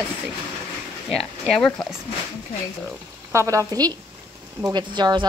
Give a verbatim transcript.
Let's see. Yeah, yeah, we're close. Okay. So pop it off the heat. We'll get the jars out.